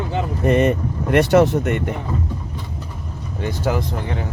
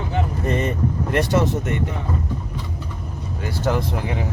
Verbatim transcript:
हे rest house होतं इथे, रेस्ट हाऊस वगैरे.